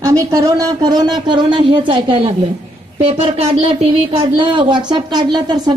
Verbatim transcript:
आम्ही corona corona corona हेच ऐकायला लागलोय. पेपर काढलं, टीव्ही काढलं, व्हॉट्सअप काढलं तर